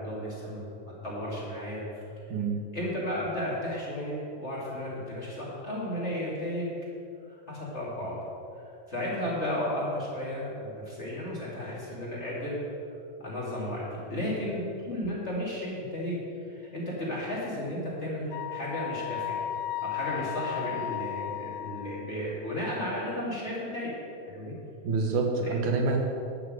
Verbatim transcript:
عندهم لسه ما اتطورش معايا. إمم. إمتى بقى أبدأ أرتاح شوية وأعرف إن أنا كنت ماشي صح؟ أول ما ألاقي نتايج حسب توقعاتي، ساعتها أبدأ أبقى أهدى شوية نفسيًا، وساعتها أحس إن أنا قادر أنظّم وقتي. لكن طول ما أنت مش شايف نتايج، أنت بتبقى حاسس إن أنت بتعمل حاجة مش كافية أو حاجة مش صح بال ال ب بناءً على إن أنا مش شايف نتايج، فاهمني؟ بالضبط، فأنت دايمًا